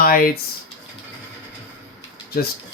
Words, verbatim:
Just